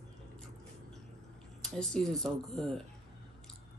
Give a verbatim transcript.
This season's so good.